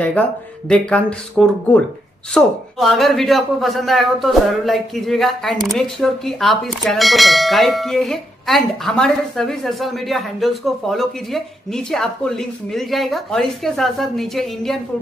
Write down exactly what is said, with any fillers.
जाएगा they can't score goal. So so, तो अगर वीडियो आपको पसंद आया हो तो जरूर लाइक कीजिएगा एंड मेक श्योर कि आप इस चैनल को सब्सक्राइब किए हैं एंड हमारे सभी सोशल मीडिया हैंडल्स को फॉलो कीजिए। नीचे आपको लिंक्स मिल जाएगा और इसके साथ साथ नीचे इंडियन फुटबॉल